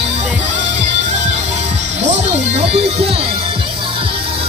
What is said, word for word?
Model number ten.